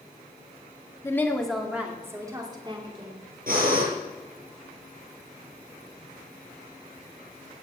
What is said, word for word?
The minnow was all right, so he tossed it back again.